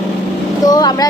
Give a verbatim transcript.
তো আমরা